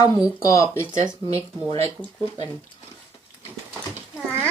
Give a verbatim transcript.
เอาหมูกรอบ it just make หมูอะไรกรุบๆกัน